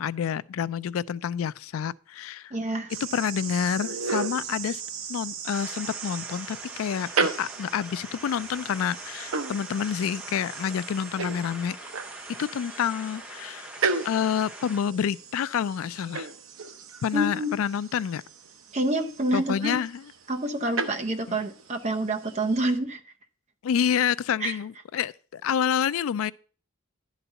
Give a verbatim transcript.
ada drama juga tentang jaksa. Yes. Itu pernah dengar, sama ada non, uh, sempat nonton tapi kayak nggak abis. Itu pun nonton karena teman-teman sih kayak ngajakin nonton rame-rame. Itu tentang uh, pembawa berita kalau nggak salah. Pernah hmm. pernah nonton nggak? Kayaknya pernah. Pokoknya aku suka lupa gitu kalau apa yang udah aku tonton. Iya, kesaking eh, awal-awalnya lumayan